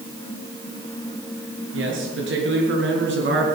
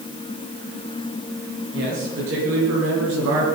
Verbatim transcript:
Yes, particularly for members of our